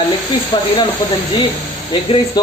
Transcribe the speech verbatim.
leg piece பார்த்தீங்கன்னா முப்பத்தஞ்சு, egg rice